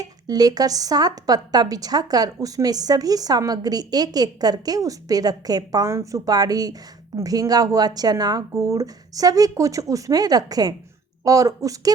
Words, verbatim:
लेकर सात पत्ता बिछाकर उसमें सभी सामग्री एक एक करके उस पे रखें। पान सुपारी, भींगा हुआ चना, गुड़, सभी कुछ उसमें रखें और उसके